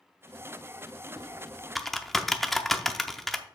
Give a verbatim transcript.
(no speech)